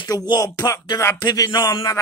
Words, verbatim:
The wall pop, did I pivot? No, I'm not.